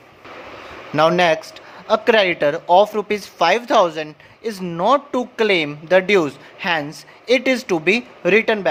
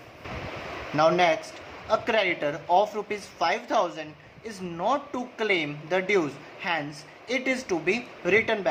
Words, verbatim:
Now next, a creditor of rupees five thousand is not to claim the dues, hence it is to be written back.